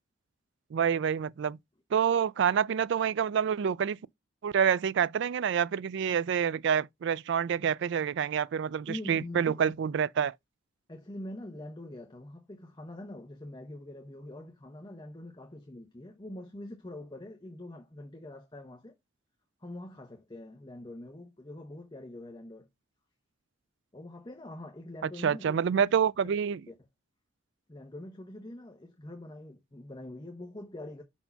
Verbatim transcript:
वही वही मतलब, तो खाना पीना तो वहीं का मतलब हम लोग लोकली फूड ऐसे ही खाते रहेंगे ना, या फिर किसी ऐसे रेस्टोरेंट या कैफे चल के खाएंगे, या फिर मतलब जो नहीं स्ट्रीट पे मुझे लोकल फूड रहता है। एक्चुअली मैं ना लैंडोर गया था, वहाँ पे का खाना है ना, जैसे मैगी वगैरह भी होगी और भी खाना ना लैंडोर में काफ़ी अच्छी मिलती है। वो मसूरी से थोड़ा ऊपर है, एक दो घं- घंटे का रास्ता है वहाँ से। हम वहाँ खा सकते हैं लैंडोर में, वो जगह बहुत प्यारी जगह है लैंडोर। और वहाँ पे ना, हाँ, एक लैंडोर में अच्छा ना अच्छा, एक मतलब मैं तो कभी। लैंडोर में छोटी छोटी ना एक घर बनाई बनाई हुई है, बहुत प्यारी घर।